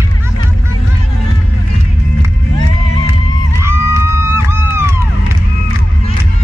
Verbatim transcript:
(no speech)